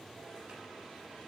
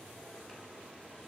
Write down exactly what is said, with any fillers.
(no speech)